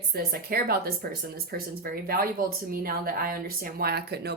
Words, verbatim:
this, I care about this person, this person's very valuable to me now that I understand why I couldn't open